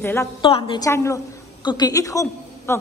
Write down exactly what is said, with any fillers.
Thế là toàn thời tranh luôn, cực kỳ ít khung. Vâng,